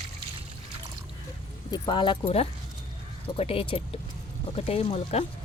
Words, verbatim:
ఇది పాలకూర ఒకటే చెట్టు, ఒకటే మొలక.